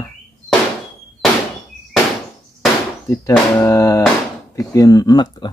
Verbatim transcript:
tidak bikin enek lah.